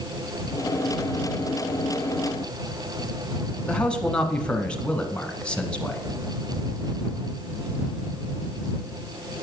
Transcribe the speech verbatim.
"The house will not be furnished, will it, Mark?" said his wife.